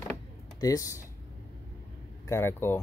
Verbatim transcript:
this caracol.